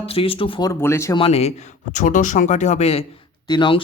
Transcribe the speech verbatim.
three is to four বলেছে মানে ছোট সংখ্যাটি হবে তিন অংশ